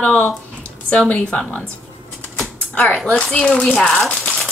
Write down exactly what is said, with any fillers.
So many fun ones. All right, let's see who we have.